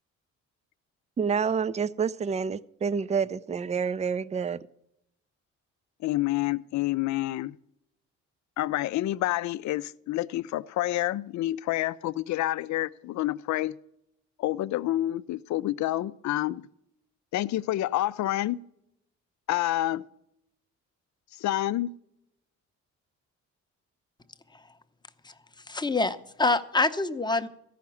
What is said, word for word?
No, I'm just listening. It's been good. It's been very, very good. Amen. Amen. All right. Anybody is looking for prayer? You need prayer before we get out of here? We're going to pray over the room before we go. Um, thank you for your offering, uh, son. Yeah, uh, I just want